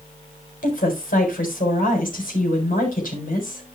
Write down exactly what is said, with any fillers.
It's a sight for sore eyes to see you in my kitchen, miss.